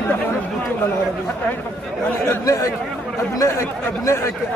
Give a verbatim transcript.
بالدولة العربية. يعني أبنائك أبنائك أبنائك